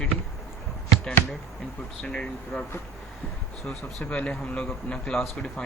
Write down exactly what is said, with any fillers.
Standard input standard input output. सो सबसे पहले हम लोग अपना क्लास को डिफाइन